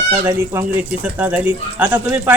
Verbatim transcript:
सत्ता झाली, काँग्रेसची सत्ता झाली. आता तुम्ही